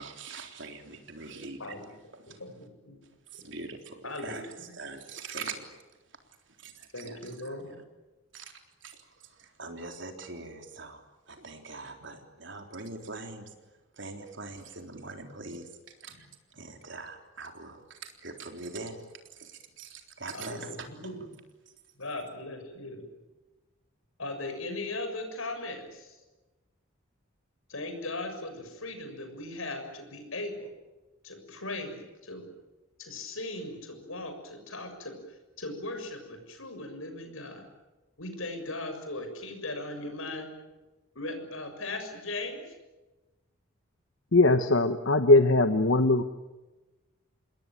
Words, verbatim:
Miami three even. It's beautiful. I like it. That's pretty. Thank you, girl. I'm just at tears, so I thank God. But y'all bring your flames, fan your flames in the morning, please. And uh, I will hear from you then. God bless. God bless you. Are there any other comments? Thank God for the freedom that we have to be able to pray, to, to sing, to walk, to talk, to, to worship a true and living God. We thank God for it. Keep that on your mind. Uh, Pastor James? Yes, um, I did have one little